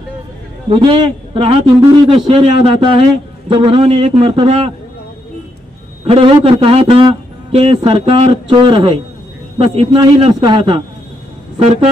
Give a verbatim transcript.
मुझे राहत इंदूरी का शेर याद आता है जब उन्होंने एक मर्तबा खड़े होकर कहा था कि सरकार चोर है, बस इतना ही लफ्ज कहा था। सरकार